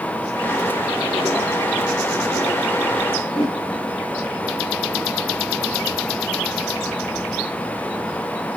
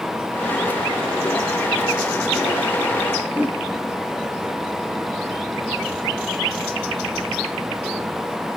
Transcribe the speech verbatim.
(no speech)